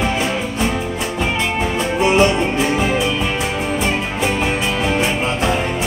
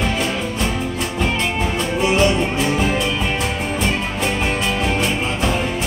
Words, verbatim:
(no speech)